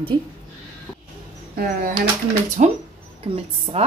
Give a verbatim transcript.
عندي آه انا كملتهم كملت الصغار.